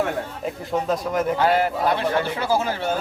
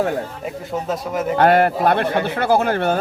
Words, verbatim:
একটু সন্ধ্যার সময় দেখো। ক্লাবের সদস্যরা কখন আসবে দাদা?